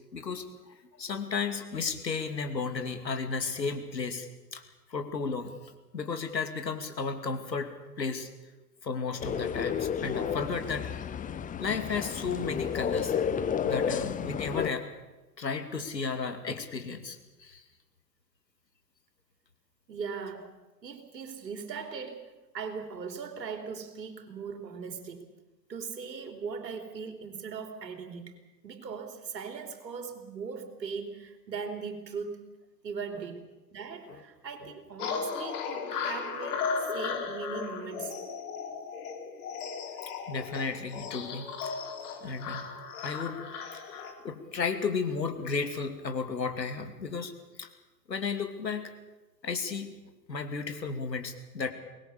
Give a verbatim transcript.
because sometimes we stay in a boundary or in the same place for too long because it has becomes our comfort place for most of the times and forget that life has so many colors that uh, we never uh, tried to see or uh, experience. Yeah, if this restarted, I would also try to speak more honestly, to say what I feel instead of hiding it, because silence causes more pain than the truth ever did. That I think honestly could have been saved many moments. Definitely it would be, and uh, I would would try to be more grateful about what I have because when I look back I see my beautiful moments that